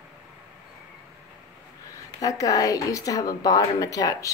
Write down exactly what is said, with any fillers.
That guy used to have a bottom attached